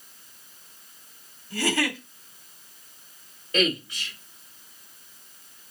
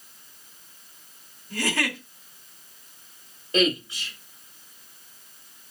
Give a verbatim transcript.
H